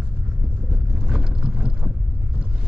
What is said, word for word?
(no speech)